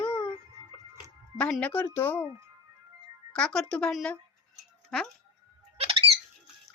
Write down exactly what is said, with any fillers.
भांडणं करतो का करतो भांडणं हा